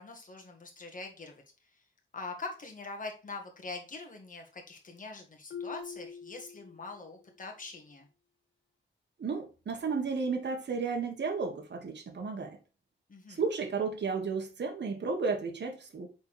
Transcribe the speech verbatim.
равно сложно быстро реагировать. А как тренировать навык реагирования в каких-то неожиданных ситуациях, если мало опыта общения? Ну, на самом деле имитация реальных диалогов отлично помогает. Мгм. Слушай короткие аудиосцены и пробуй отвечать вслух.